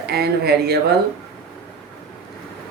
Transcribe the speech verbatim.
n variable